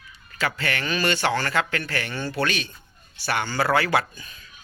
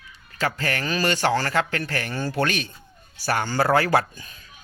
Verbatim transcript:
กับแผงมือสองนะครับเป็นแผงโพลีสามร้อยวัตต์